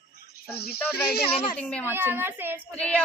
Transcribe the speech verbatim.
So without writing anything, మేము వచ్చింది three